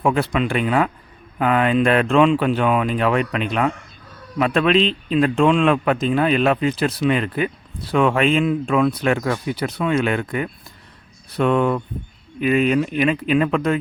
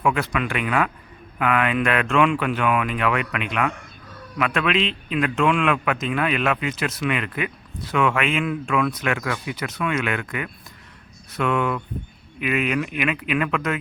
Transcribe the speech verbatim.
Focus பண்ணுறீங்கன்னா இந்த drone கொஞ்சம் நீங்கள் அவாய்ட் பண்ணிக்கலாம். மற்றபடி இந்த ட்ரோனில் பார்த்தீங்கன்னா எல்லா ஃபீச்சர்ஸுமே இருக்குது. ஸோ ஹை எண்ட் ட்ரோன்ஸில் இருக்கிற ஃபீச்சர்ஸும் இதில் இருக்குது. ஸோ இது என்ன எனக்கு என்னை பொறுத்த